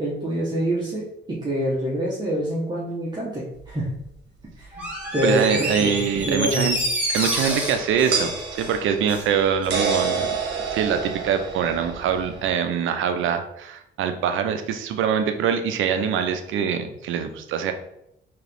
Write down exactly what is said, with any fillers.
él pudiese irse y que él regrese de vez en cuando y cante. Pues hay, Pero hay, hay mucha gente, hay mucha gente que hace eso, sí, porque es bien feo lo mismo, sí, la típica de poner a un jaul- eh, una jaula al pájaro, es que es supremamente cruel y si hay animales que, que les gusta hacer.